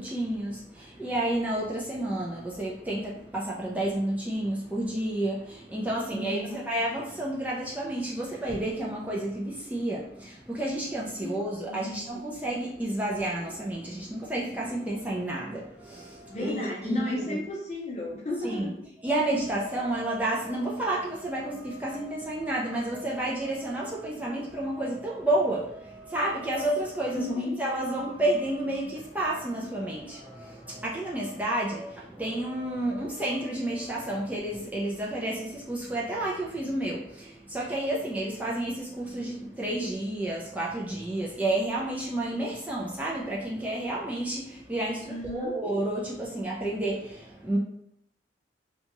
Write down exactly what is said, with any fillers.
minutinhos. E aí na outra semana você tenta passar para dez minutinhos por dia. Então assim, aí você vai avançando gradativamente. Você vai ver que é uma coisa que vicia. Porque a gente que é ansioso, a gente não consegue esvaziar a nossa mente. A gente não consegue ficar sem pensar em nada. Verdade, não, isso é impossível. Sim, e a meditação, ela dá assim, não vou falar que você vai conseguir ficar sem pensar em nada, mas você vai direcionar o seu pensamento para uma coisa tão boa, sabe? Que as outras coisas ruins, elas vão perdendo meio que espaço na sua mente. Aqui na minha cidade, tem um, um centro de meditação que eles, eles oferecem esses cursos, foi até lá que eu fiz o meu. Só que aí, assim, eles fazem esses cursos de três dias, quatro dias, e é realmente uma imersão, sabe? Pra quem quer realmente virar instrutor ou, tipo assim, aprender